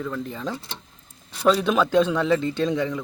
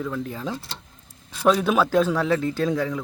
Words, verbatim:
ഒരു വണ്ടിയാണ്. സോ ഇതും അത്യാവശ്യം നല്ല ഡീറ്റെയിലും കാര്യങ്ങളും